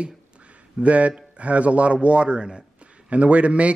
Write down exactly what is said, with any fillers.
that has a lot of water in it. And the way to make